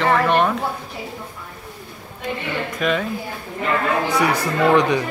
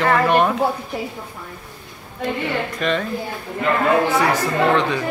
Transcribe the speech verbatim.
going on. Okay. See some more of the